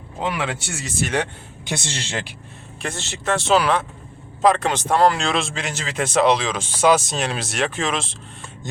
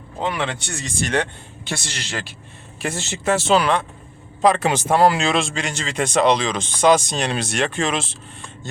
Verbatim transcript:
Onların çizgisiyle kesişecek. Kesiştikten sonra parkımızı tamamlıyoruz. Birinci vitese alıyoruz. Sağ sinyalimizi yakıyoruz.